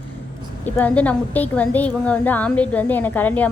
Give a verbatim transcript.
இப்போ வந்து நான் முட்டைக்கு வந்து இவங்க வந்து ஆம்லேட் வந்து எனக்கு கரண்டி